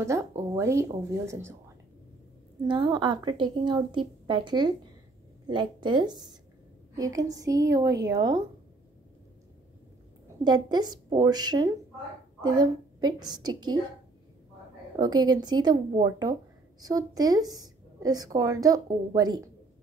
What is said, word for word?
the ovary, ovules and so on. Now after taking out the petal like this, you can see over here that this portion is a bit sticky. Okay, you can see the water. So this is called the ovary.